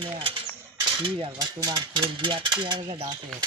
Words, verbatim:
Iya, waktu mampu dia tiar ke dasar.